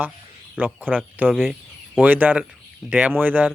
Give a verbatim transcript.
লক্ষ্য রাখতে হবে। Weather, dam weather